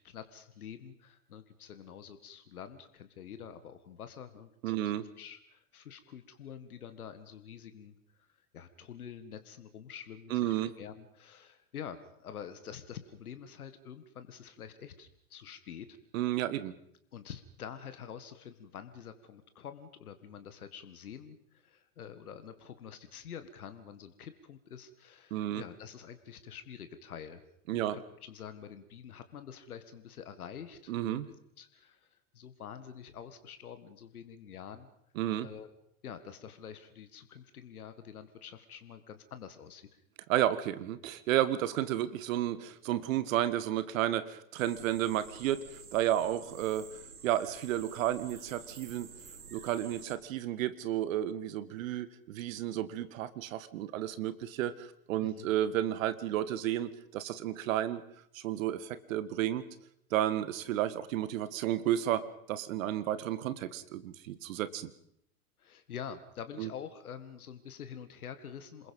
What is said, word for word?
Platz leben, ne? Gibt's ja genauso zu Land, kennt ja jeder, aber auch im Wasser, ne? Gibt's ja auch so Mhm. Fisch Fischkulturen, die dann da in so riesigen, ja, Tunnelnetzen rumschwimmen, sich Mhm. vermehren. Ja, aber es das das Problem ist halt, irgendwann ist es vielleicht echt zu spät. Mhm, ja, eben. Und da halt herauszufinden, wann dieser Punkt kommt oder wie man das halt schon sehen, äh, oder, ne, prognostizieren kann, wann so 'n Kipppunkt ist, Mhm. ja, das ist eigentlich der schwierige Teil. Nun Ja. könnte man schon sagen, bei den Bienen hat man das vielleicht so 'n bisschen erreicht, ne? Mhm. Die sind so wahnsinnig ausgestorben in so wenigen Jahren, Mhm. äh, ja, dass da vielleicht für die zukünftigen Jahre die Landwirtschaft schon mal ganz anders aussieht. Ah ja, okay, mhm. Ja, ja gut, das könnte wirklich so 'n so 'n Punkt sein, der so 'ne kleine Trendwende markiert, da ja auch, äh, ja, es viele lokalen Initiativen lokale Initiativen gibt, so, äh, irgendwie so Blühwiesen, so Blühpatenschaften und alles Mögliche. Und, Mhm. äh, wenn halt die Leute sehen, dass das im Kleinen schon so Effekte bringt, dann ist vielleicht auch die Motivation größer, das in einen weiteren Kontext irgendwie zu setzen. Ja, da bin ich Mhm. auch, ähm, so 'n bisschen hin und hergerissen, ob